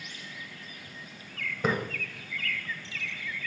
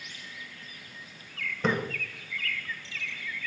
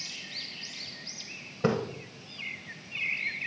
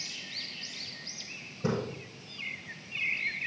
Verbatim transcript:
(no speech)